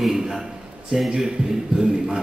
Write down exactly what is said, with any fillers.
电影的先去评评比嘛。